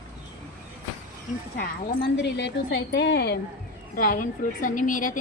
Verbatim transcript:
ఇంకా చాలా మంది రిలేటివ్స్ అయితే డ్రాగన్ ఫ్రూట్స్ అన్నీ మీరే